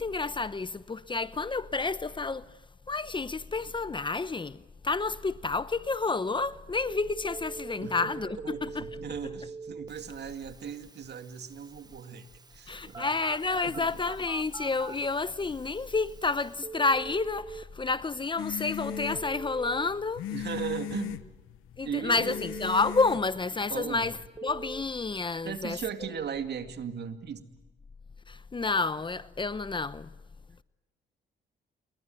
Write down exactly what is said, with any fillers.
engraçado isso, porque aí quando eu presto eu falo, uai gente, esse personagem tá no hospital, o que que rolou? Nem vi que tinha se acidentado. Um personagem há três episódios assim, eu vou morrer. É, não, exatamente, eu, eu assim, nem vi que tava distraída, fui na cozinha, almocei, voltei a sair rolando. Mas assim, são algumas, né, são essas mais bobinhas. Você assistiu essa... aquele live action de One Piece? Não, eu, eu não.